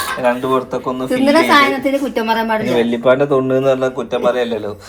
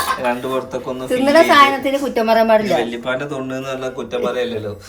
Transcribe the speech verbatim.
രണ്ടു പുറത്തൊക്കെ ഒന്ന് വല്യപ്പാന്റെ തൊണ്ണ് എന്ന് പറഞ്ഞ കുറ്റം പറയല്ലോ.